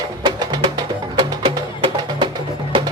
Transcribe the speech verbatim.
(no speech)